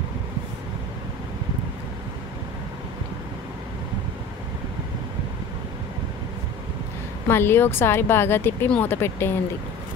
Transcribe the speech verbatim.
మళ్ళీ ఒకసారి బాగా తిప్పి మూత పెట్టేయండి.